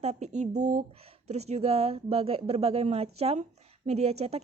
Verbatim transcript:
tapi e-book, terus juga bagai, berbagai macam media cetak